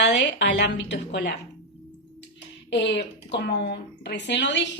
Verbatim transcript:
al ámbito escolar. Eh, como recién lo dije,